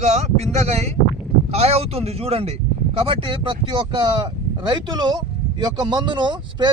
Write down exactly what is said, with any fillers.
పిందగై కాయ అవుతుంది చూడండి. కాబట్టి ప్రతి ఒక్క రైతులు ఈ యొక్క మందును స్ప్రే